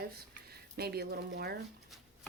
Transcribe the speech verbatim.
maybe a little more.